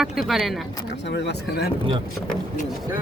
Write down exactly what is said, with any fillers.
রাখতে পারে না।